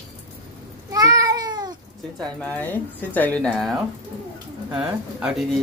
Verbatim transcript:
ชื่นใจไหมชื่นใจหรือหนาวฮะเอาดีๆ